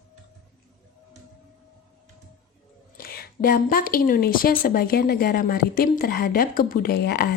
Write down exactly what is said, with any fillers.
Dampak Indonesia sebagai negara maritim terhadap kebudayaan.